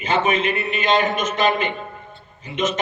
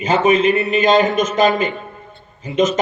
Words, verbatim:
यहाँ कोई लेनिन नहीं आया हिंदुस्तान में। हिंदुस्तान